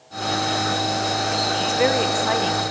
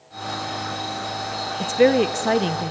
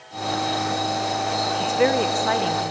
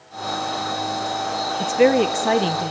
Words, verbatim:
It's very exciting to